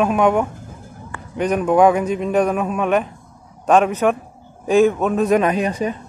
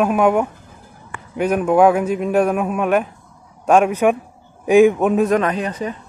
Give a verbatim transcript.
সোমাব এইজন বগা গেঞ্জি পিন্ধা জন সোমালে তাৰ পিছত এই বন্ধুজন আহি আছে